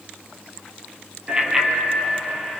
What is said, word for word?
(no speech)